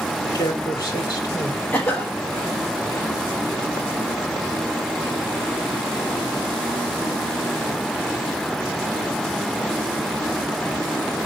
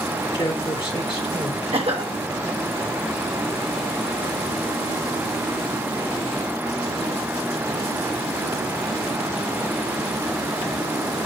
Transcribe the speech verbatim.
chapter sixteen.